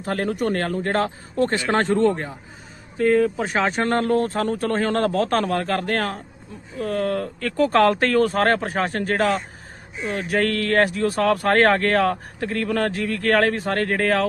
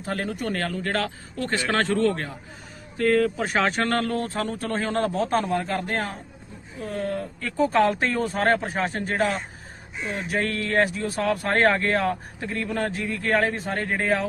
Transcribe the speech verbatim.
ਥੱਲੇ ਨੂੰ ਝੋਨੇ ਵੱਲ ਨੂੰ ਜਿਹੜਾ ਉਹ ਖਿਸਕਣਾ ਸ਼ੁਰੂ ਹੋ ਗਿਆ। ਤੇ ਪ੍ਰਸ਼ਾਸਨ ਵੱਲੋਂ ਸਾਨੂੰ ਚਲੋ ਅਸੀਂ ਉਹਨਾਂ ਦਾ ਬਹੁਤ ਧੰਨਵਾਦ ਕਰਦੇ ਹਾਂ। ਇੱਕੋ ਕਾਲ ਤੇ ਹੀ ਉਹ ਸਾਰਾ ਪ੍ਰਸ਼ਾਸਨ ਜਿਹੜਾ ਜਈ ਐਸ ਡੀ ਓ ਸਾਹਿਬ ਸਾਰੇ ਆ ਗਏ ਆ, ਤਕਰੀਬਨ ਜੀ ਵੀ ਕੇ ਵਾਲੇ ਵੀ ਸਾਰੇ ਜਿਹੜੇ ਆ